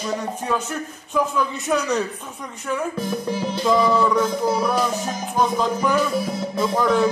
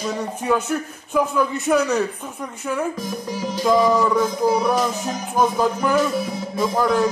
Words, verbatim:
ვენეციაში სასაგიშენებს, სასაგიშენებს და რესტორანში მწვას გატმევ, მეყარე